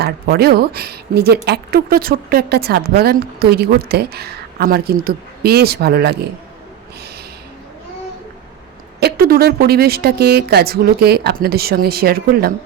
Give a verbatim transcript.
তারপরেও নিজের এক টুকরো ছোট্ট একটা ছাদ বাগান তৈরি করতে আমার কিন্তু বেশ ভালো লাগে। একটু দূরের পরিবেশটাকে, গাছগুলোকে আপনাদের সঙ্গে শেয়ার করলাম।